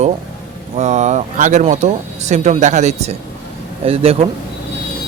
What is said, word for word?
আগের মতো সিমটম দেখা দিচ্ছে। এই যে দেখুন